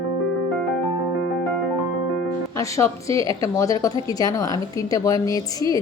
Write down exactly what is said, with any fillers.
আর সবচেয়ে একটা মজার কথা কি জানো, আমি তিনটা বয়াম নিয়েছি